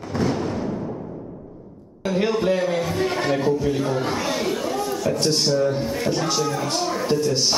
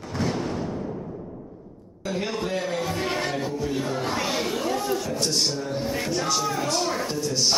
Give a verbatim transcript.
Ik ben heel blij mee en ik hoop jullie ook. Het is, uh, het liedje, dit is.